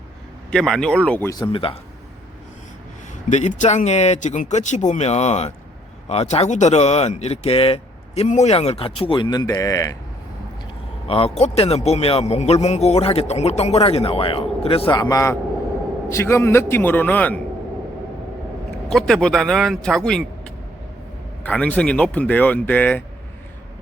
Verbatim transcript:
꽤 많이 올라오고 있습니다. 근데 입장에 지금 끝이 보면 어, 자구들은 이렇게 잎 모양을 갖추고 있는데 어, 꽃대는 보면 몽글몽글하게 동글동글하게 나와요. 그래서 아마 지금 느낌으로는 꽃대보다는 자구인 가능성이 높은데요. 근데